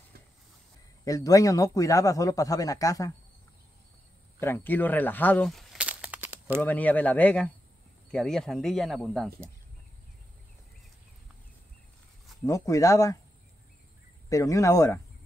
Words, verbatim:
El dueño no cuidaba, solo pasaba en la casa, tranquilo, relajado. Solo venía a ver la vega, que había sandía en abundancia. No cuidaba, pero ni una hora.